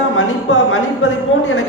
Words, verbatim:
மன்னிப்பா மன்னிப்பதை போன்று எனக்கு